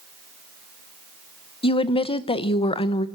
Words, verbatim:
You admitted that you were unre-